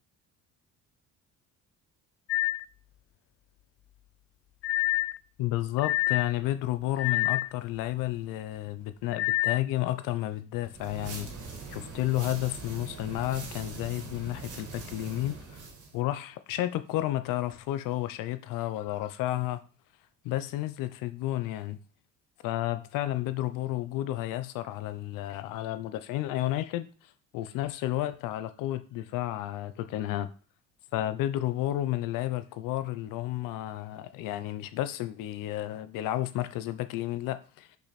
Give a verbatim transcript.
بالظبط، يعني بيدرو بورو من اكتر اللعيبه اللي بتنا... بتهاجم اكتر ما بتدافع يعني. شفت له هدف من نص الملعب كان زايد من ناحيه الباك اليمين، وراح شايط الكرة ما تعرفوش هو شايطها ولا رافعها، بس نزلت في الجون يعني. ففعلا بيدرو بورو وجوده هيأثر على ال... على مدافعين اليونايتد، وفي نفس الوقت على قوة دفاع توتنهام. فبيدرو بورو من اللعيبة الكبار اللي هم يعني مش بس بي... بيلعبوا في مركز الباك اليمين، لا،